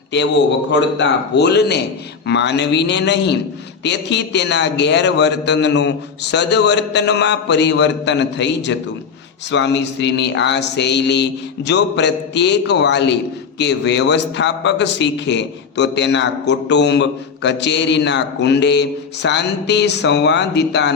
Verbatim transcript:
તેઓ વખોડતા ભૂલને માનવીને નહીં, તેથી તેના ગેરવર્તનનું સદવર્તનમાં પરિવર્તન થઈ જતું. સ્વામીશ્રીની આ શૈલી જો પ્રત્યેક વાલી કે વ્યવસ્થાપક શીખે તો તેના કુટુંબ કચેરીના કુંડે શાંતિ સંવાદિતા